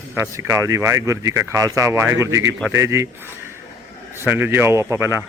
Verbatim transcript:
ਸਤਿ ਸ਼੍ਰੀ ਅਕਾਲ ਜੀ। ਵਾਹਿਗੁਰੂ ਜੀ ਕਾ ਖਾਲਸਾ, ਵਾਹਿਗੁਰੂ ਜੀ ਕੀ ਫਤਿਹ ਜੀ। ਸੰਗਤ ਜੀ ਆਓ ਆਪਾਂ ਪਹਿਲਾਂ